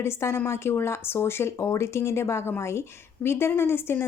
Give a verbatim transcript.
അടിസ്ഥാനമാക്കിയുള്ള സോഷ്യൽ ഓഡിറ്റിംഗിന്റെ ഭാഗമായി വിതരണ ലിസ്റ്റിൽ